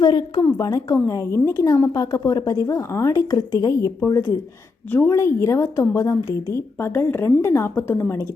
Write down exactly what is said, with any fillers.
அனைவருக்கும் வணக்கங்க. இன்றைக்கி நாம் பார்க்க போகிற பதிவு ஆடி கிருத்திகை எப்பொழுது? ஜூலை இருபத்தொம்போதாம் தேதி பகல் ரெண்டு நாற்பத்தொன்று மணிக்கு